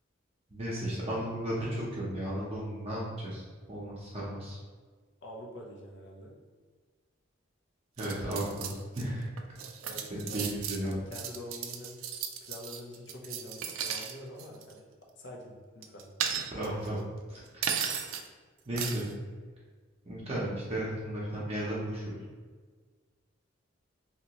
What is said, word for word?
Neyse işte Anadolu'da da çok yok ya. Anadolu'nun ne yapacağız? Olmaz sarmaz. Avrupa diyeceksin herhalde. Evet Avrupa. Evet, Senin ben beynin şu an dönüyor. kendi doğum gününü planladığım için çok heyecanlanıyorum ama hani sakin lütfen. Tamam tamam. Neyse. Muhtemelen işte Erasmus'la falan bir yerde buluşuruz.